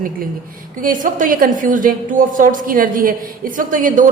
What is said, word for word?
निकलेंगे, क्योंकि इस वक्त तो ये कंफ्यूज्ड है, टू ऑफ सॉर्ड्स की एनर्जी है, इस वक्त तो ये दो